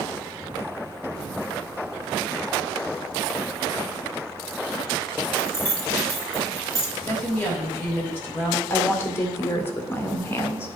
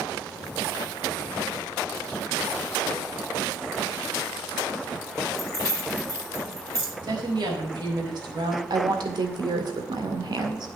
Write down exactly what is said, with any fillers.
I want to dig the earth with my own hands.